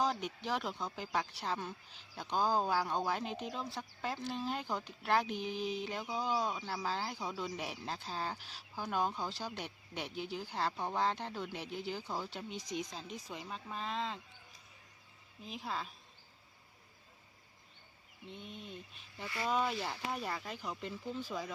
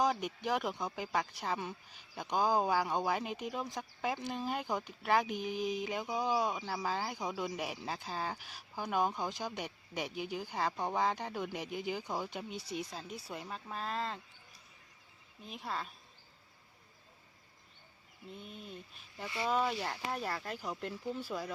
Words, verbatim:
ก็ดิดยอดของเขาไปปักชำแล้วก็วางเอาไว้ในที่ร่มสักแป๊บนึงให้เขาติดรากดีแล้วก็นำมาให้เขาโดนแดดนะคะเพราะน้องเขาชอบแดดแดดเยอะๆค่ะเพราะว่าถ้าโดนแดดเยอะๆเขาจะมีสีสันที่สวยมากๆนี่ค่ะนี่แล้วก็อยากถ้าอยากให้เขาเป็นพุ่มสวย